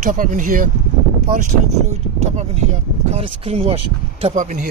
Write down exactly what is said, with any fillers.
top up in here, power steering fluid, top up in here, car screen wash, top up in here.